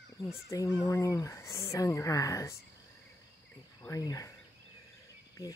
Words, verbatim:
Wednesday morning sunrise before you be